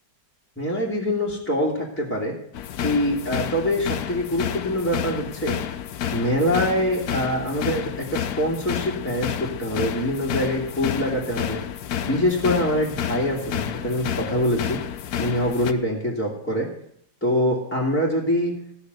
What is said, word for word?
মেলায় বিভিন্ন স্টল থাকতে পারে। এই আ তবে সবথেকে গুরুত্বপূর্ণ ব্যাপার হচ্ছে মেলায় আ আমাদের একটা স্পন্সরশিপ ম্যানেজ করতে হবে। বিভিন্ন জায়গায় খোঁজ লাগাতে হবে। বিশেষ করে আমার এক ভাই আছে, যার সাথে আমি কথা বলেছি। উনি অগ্রণী ব্যাংকে জব করে। তো আমরা যদি